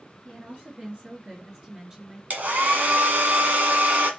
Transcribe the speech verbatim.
He had also been so good as to mention my